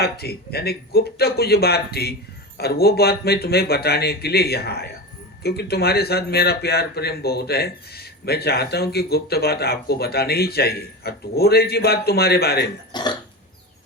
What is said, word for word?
बात थी, यानी गुप्त कुछ बात थी, और वो बात मैं तुम्हें बताने के लिए यहाँ आया, क्योंकि तुम्हारे साथ मेरा प्यार प्रेम बहुत है। मैं चाहता हूँ कि गुप्त बात आपको बतानी ही चाहिए। और तो हो रही थी बात तुम्हारे बारे में,